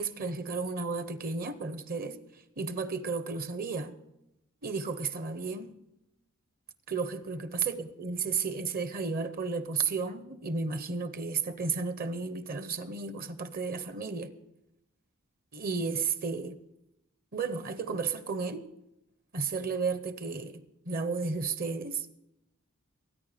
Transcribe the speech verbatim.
planificaron una boda pequeña para ustedes y tu papi creo que lo sabía y dijo que estaba bien. Lo que, lo que pasa es que él se, sí, él se deja llevar por la emoción y me imagino que está pensando también invitar a sus amigos, aparte de la familia. Y este, bueno, hay que conversar con él, hacerle ver de que la boda es de ustedes